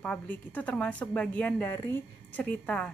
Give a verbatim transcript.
publik. Itu termasuk bagian dari cerita.